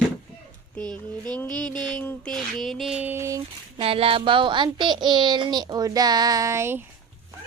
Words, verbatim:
Tigiling-giling, tigiling, nalabaw ang tiil ni Uday.